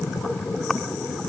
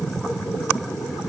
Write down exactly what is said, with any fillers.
(no speech)